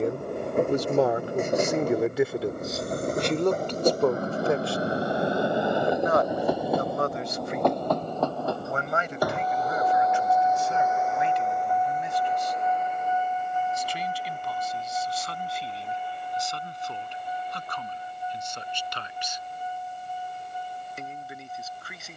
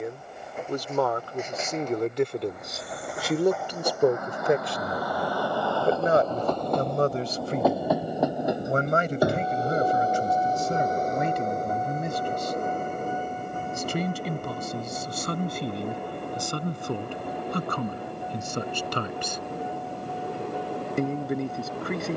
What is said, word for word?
was marked with a singular diffidence. She looked and spoke affectionately, but not with a mother's freedom. One might have taken her for a trusted servant, waiting upon her mistress. Strange impulses of sudden feeling and sudden thought are common in such types. Hanging beneath his creasing